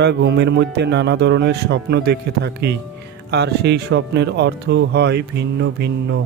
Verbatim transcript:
আমরা ঘুমের মধ্যে নানা ধরনের স্বপ্ন দেখে থাকি, আর সেই স্বপ্নের অর্থ হয় ভিন্ন ভিন্ন।